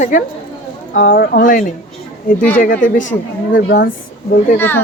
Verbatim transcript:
থাকেন আর অনলাইনে, এই দুই জায়গাতে বেশি আমাদের ব্রাঞ্চ বলতে কোথাও